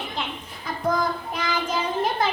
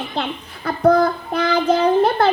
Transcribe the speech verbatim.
അപ്പോൾ രാജാവിൻ്റെ